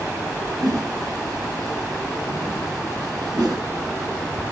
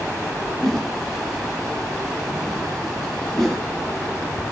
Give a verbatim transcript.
(no speech)